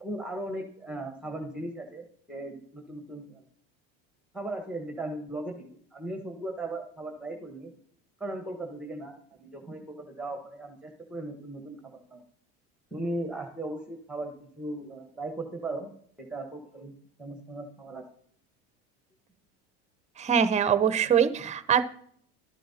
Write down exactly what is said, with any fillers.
এবং আরো অনেক খাবার জিনিস আছে যে নতুন নতুন খাবার আছে যেটা আমি ব্লগে দিই। আমিও সবগুলো খাবার খাবার ট্রাই করিনি, কারণ আমি কলকাতা থেকে না। আমি যখনই কলকাতা যাওয়া মানে আমি চেষ্টা করি নতুন নতুন খাবার খাওয়া। তুমি আসলে অবশ্যই খাবার কিছু ট্রাই করতে পারো, যেটা কলকাতার ফেমাস ফেমাস খাবার আছে। হ্যাঁ, হ্যাঁ, অবশ্যই। আর